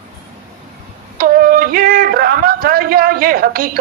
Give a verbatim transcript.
तो ये ड्रामा था या ये हकीकत?